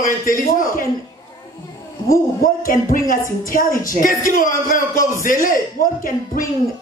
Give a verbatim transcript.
What can, what can bring us intelligence? Qu'est-ce qui nous rendrait encore zélés? What can bring